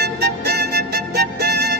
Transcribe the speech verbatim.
(no speech)